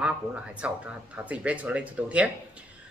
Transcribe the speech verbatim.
阿古呢还造他他自己编出了类似斗天。